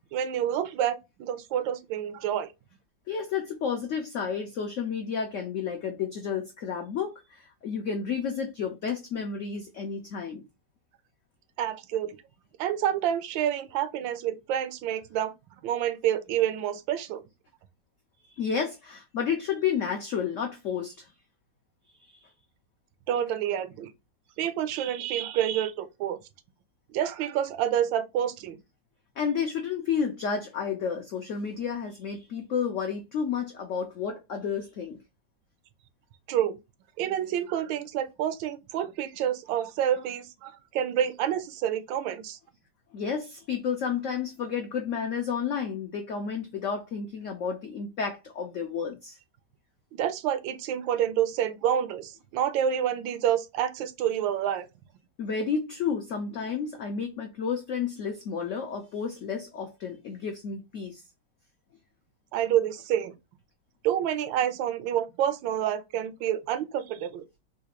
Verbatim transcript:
When you look back, those photos bring joy. Yes, that's a positive side. Social media can be like a digital scrapbook. You can revisit your best memories anytime. Absolutely. And sometimes sharing happiness with friends makes the moment feel even more special. Yes, but it should be natural, not forced. Totally agree. People shouldn't feel pressure to post just because others are posting. And they shouldn't feel judged either. Social media has made people worry too much about what others think. True. Even simple things like posting food pictures or selfies can bring unnecessary comments. Yes, people sometimes forget good manners online. They comment without thinking about the impact of their words. That's why it's important to set boundaries. Not everyone deserves access to your life. Very true. Sometimes I make my close friends list smaller or post less often. It gives me peace. I do the same. Too many eyes on your personal life can feel uncomfortable.